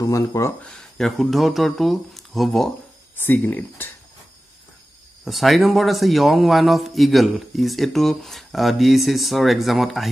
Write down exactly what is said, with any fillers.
অনুমান কৰক ইয়াৰ শুদ্ধ উত্তৰটো হ'ব সিগনিট চাৰি নম্বৰ আছে young one of eagle is এটো ডিএছএছ ৰ এক্সামত